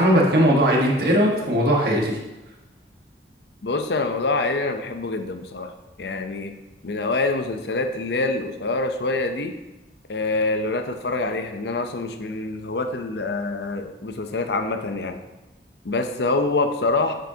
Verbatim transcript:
عندك ايه موضوع عائلي؟ انت ايه رايك في موضوع عائلي؟ بص، انا موضوع عائلي انا بحبه جدا بصراحه، يعني من اوائل المسلسلات اللي هي القصيره شويه دي. آه، اللي بدات اتفرج عليها، ان انا اصلا مش من هواة ال- آه، المسلسلات عامه يعني. بس هو بصراحه